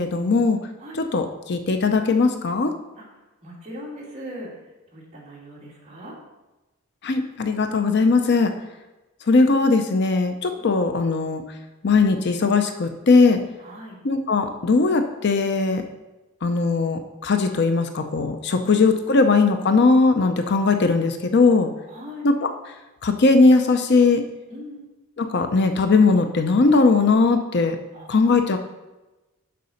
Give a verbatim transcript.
けども、ちょっと聞いていただけますか？もちろんです。どういった内容ですか？はい、ありがとうございます。それがですね、ちょっとあの、毎日忙しくって、はい。なんかどうやって、あの、家事と言いますか、こう、食事を作ればいいのかななんて考えてるんですけど、はい。なんか家計に優しい、うん。なんかね、食べ物ってなんだろうなって考えちゃっ